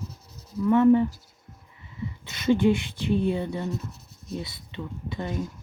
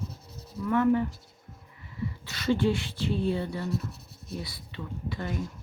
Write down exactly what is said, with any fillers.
Mamy trzydzieści jeden, jest tutaj.